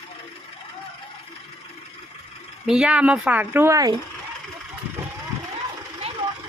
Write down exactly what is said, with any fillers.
มีย่ามาฝากด้วย